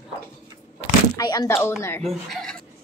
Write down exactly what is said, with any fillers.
I am the owner.